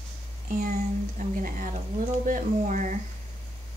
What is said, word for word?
And I'm going to add a little bit more